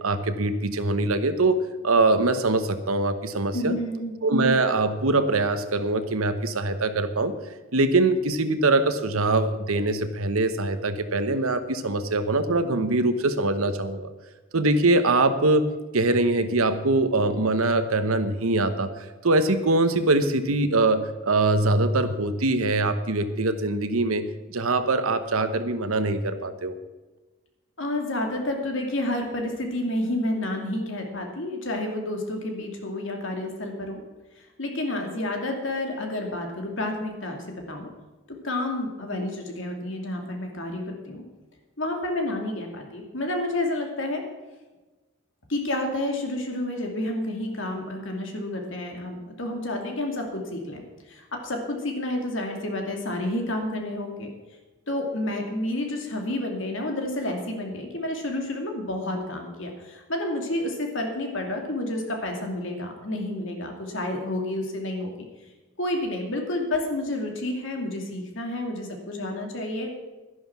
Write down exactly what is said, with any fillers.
आपके पीठ पीछे होने लगे तो अ, मैं समझ सकता हूँ आपकी समस्या। हुँ। तो मैं अ, पूरा प्रयास करूँगा कि मैं आपकी सहायता कर पाऊँ। लेकिन किसी भी तरह का सुझाव देने से पहले, सहायता के पहले मैं आपकी समस्या को ना थोड़ा गंभीर रूप से समझना चाहूँगा। तो देखिए, आप कह रही हैं कि आपको अ, मना करना नहीं आता। तो ऐसी कौन-सी परिस्थिति अ अ, ज़्यादातर होती है आपकी व्यक्तिगत ज़िंदगी में, जहाँ पर आप चाहकर भी मना नहीं कर पाते हो? अ, ज़्यादातर तो देखिए हर परिस्थिति में ही मैं ना नहीं कह पाती, चाहे वो दोस्तों के बीच हो या कार्यस्थल पर हो। लेकिन हाँ, ज़्यादातर अगर बात करूँ प्राथमिकता से बताऊँ, तो काम वाली जो जगह होती हैं जहाँ पर मैं कार्य करती हूँ, वहाँ पर मैं ना नहीं कह पाती। मतलब मुझे ऐसा लगता है कि क्या होता है शुरू-शुरू में जब भी हम कहीं काम अ, करना शुरू करते हैं हम तो हम चाहते हैं कि हम सब कुछ सीख लें। अब सब कुछ सीखना है तो ज़ाहिर-सी बात है सारे ही काम करने होंगे। तो मैं मेरी जो छवि बन गई ना वो दरअसल ऐसी बन गई कि मैंने शुरू-शुरू में बहुत काम किया। मतलब मुझे उससे फ़र्क नहीं पड़ रहा कि मुझे उसका पैसा मिलेगा, नहीं मिलेगा, कुछ आय होगी उससे नहीं होगी, कोई भी नहीं। बिल्कुल बस मुझे रुचि है, मुझे सीखना है, मुझे सब कुछ आना चाहिए।